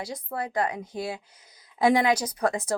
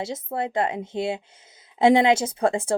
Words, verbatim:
I just slide that in here, and then I just put the still